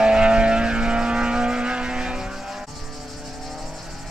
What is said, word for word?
(no speech)